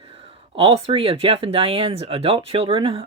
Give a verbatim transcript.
All three of Jeff and Diane's adult children